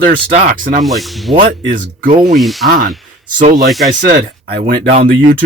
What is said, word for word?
their stocks, and I'm like, what is going on? So like I said, I went down the YouTube